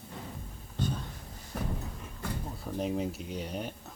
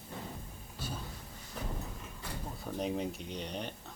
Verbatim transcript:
자, 우선 냉면기계에